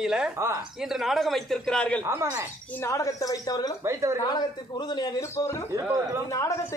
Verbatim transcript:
இன்று நாடகம் வைத்திருக்கிறார்கள். ஆமாங்க. இந்நாடகத்தை வைத்தவர்களும் வைத்தவர்கள் நாடகத்துக்கு உறுதுணையாக இருப்பவர்களும் இருப்பவர்களும் நாடகத்தை